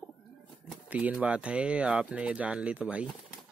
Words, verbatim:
तीन बात है, आपने ये जान ली तो भाई